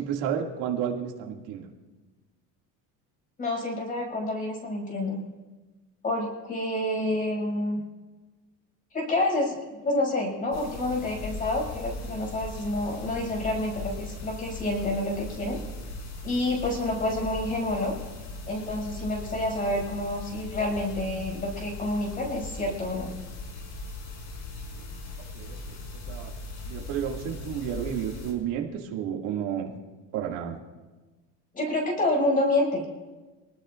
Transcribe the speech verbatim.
Siempre saber cuándo alguien está mintiendo. No, siempre saber cuándo alguien está mintiendo. Porque mm, creo que a veces, pues no sé, ¿no? Últimamente he pensado que las personas a veces no, no dicen realmente lo que, lo que sienten o lo que quieren. Y pues uno puede ser muy ingenuo, ¿no? Entonces sí me gustaría saber como si realmente lo que comunican es cierto o no. Ok, ok. O sea, mira, pero digamos en tu diario vivir, ¿tú mientes o, o no? Para nada. Yo creo que todo el mundo miente.